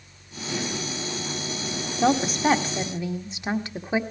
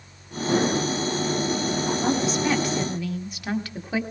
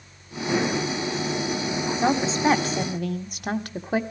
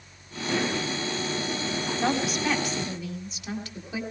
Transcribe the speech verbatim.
With all due respect, said Levin, stung to the quick.